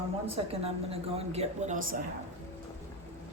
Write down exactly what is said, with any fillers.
One second, I'm gonna go and get what else I have.